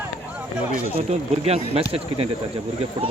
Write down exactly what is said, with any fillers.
तो भुरग्यांक मॅसेज कितें दिता जे भुरगे फुटबॉल